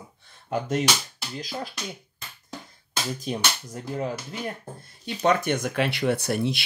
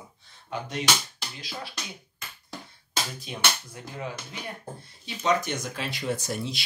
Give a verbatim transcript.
Отдают две шашки, затем забирают две, и партия заканчивается ничьей.